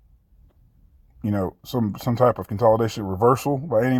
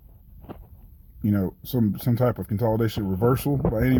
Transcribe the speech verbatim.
you know, some, some type of consolidation reversal by any